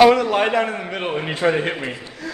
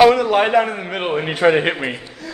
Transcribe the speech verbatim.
I'm gonna lie down in the middle and you try to hit me.